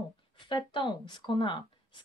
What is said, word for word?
Fait-on ce qu'on a, ce